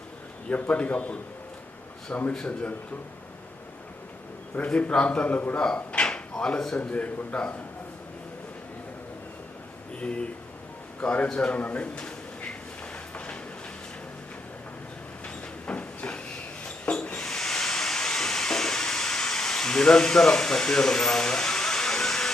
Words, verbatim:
ఎప్పటికప్పుడు సమీక్ష జరుపుతూ ప్రతి ప్రాంతాల్లో కూడా ఆలస్యం చేయకుండా ఈ కార్యాచరణని నిరంతర ప్రక్రియలో